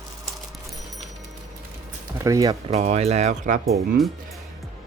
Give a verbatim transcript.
เรียบร้อยแล้วครับผม